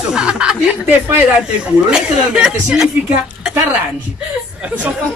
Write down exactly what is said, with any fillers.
Il te fai date il culo letteralmente significa t'arrangi.